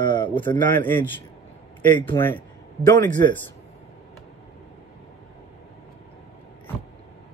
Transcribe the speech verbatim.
uh, with a nine inch eggplant don't exist.